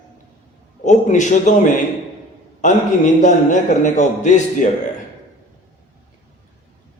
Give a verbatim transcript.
उपनिषदों में अन्न की निंदा न करने का उपदेश दिया गया है।